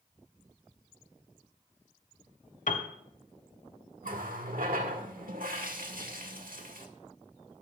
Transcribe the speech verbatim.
(no speech)